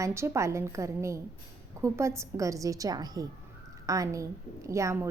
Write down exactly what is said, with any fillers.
यांचे पालन करणे खूपच गरजेचे आहे आणि यामुळे